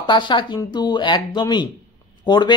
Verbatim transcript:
হতাশা কিন্তু একদমই করবে